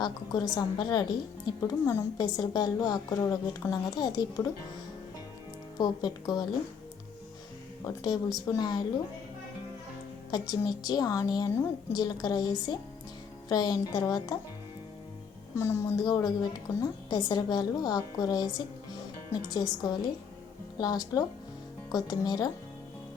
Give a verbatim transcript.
ఆకుకూర సాంబార్ రెడీ. ఇప్పుడు మనం పెసరబ్యాళ్ళు ఆకుకూర ఉడకబెట్టుకున్నాం కదా, అది ఇప్పుడు పోపు పెట్టుకోవాలి. ఒక టేబుల్ స్పూన్ ఆయిల్, పచ్చిమిర్చి, ఆనియన్, జీలకర్ర వేసి ఫ్రై అయిన తర్వాత మనం ముందుగా ఉడకబెట్టుకున్న పెసరబ్యాళ్ళు ఆకుకూర వేసి మిక్స్ చేసుకోవాలి. లాస్ట్లో కొత్తిమీర